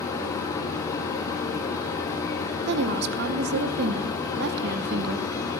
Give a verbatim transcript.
Then he was part of his little finger, left-hand finger.